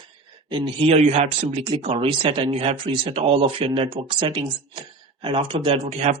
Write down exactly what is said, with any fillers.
In here you have to simply click on reset, and you have to reset all of your network settings. And after that, what you have